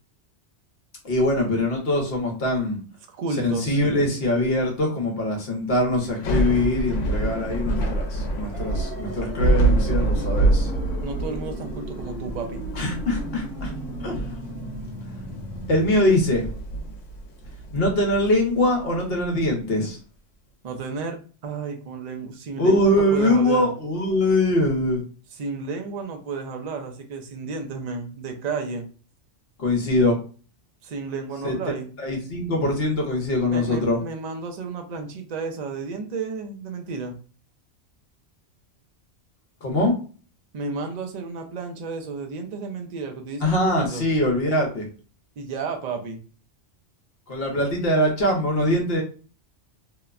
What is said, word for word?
Y bueno, pero no todos somos tan Cultos. sensibles y abiertos como para sentarnos a escribir y entregar ahí nuestras, nuestras, nuestras creencias, ¿lo sabes? No todo el mundo es tan culto como tú, papi. El mío dice, no tener lengua o no tener dientes. No tener, ay, con lengua, sin lengua no puedes hablar. Sin lengua no puedes hablar, así que sin dientes, men, de calle. Coincido. Sin lengua no hablar. setenta y cinco por ciento coincide con me, nosotros. Me, me mandó a hacer una planchita esa de dientes de mentira. ¿Cómo? Me mando a hacer una plancha de esos de dientes de mentira. Que Ajá, sí, olvídate. Y ya, papi. Con la platita de la chamba, unos dientes